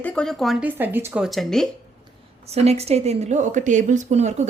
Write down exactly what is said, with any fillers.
అయితే కొంచెం quantities తగ్గించుకోవచ్చండి. So next అయితే ఇందులో ఒక టేబుల్ స్పూన్ వరకు